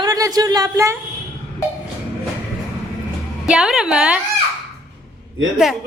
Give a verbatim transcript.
ఎవరన్నా చూడు లోపల ఎవరమ్మా